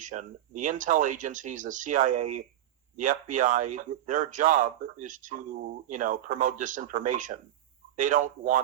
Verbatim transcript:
The intel agencies, the C I A, the F B I, their job is to, you know, promote disinformation. They don't want